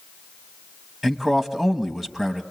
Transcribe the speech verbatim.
And Croft only was proud at